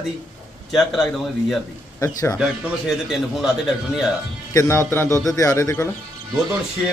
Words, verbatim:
दी check करा के दूंगा बीस हज़ार दी। अच्छा डॉक्टर मैं सवेर दे तीन फोन लाते डॉक्टर नहीं आया। कितना उतना दुध तैयार है तेरे कोल? दुध छे